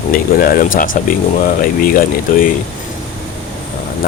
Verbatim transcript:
Hindi ko na alam sasabihin ko mga kaibigan. Ito ay uh,